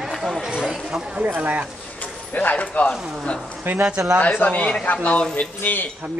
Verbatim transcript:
เขาเรียกอะไรอ่ะเดี๋ยวถ่ายรูปก่อนเฮ้ยน่าจะล่ำตอนนี้นะครับเราเห็นที่นี่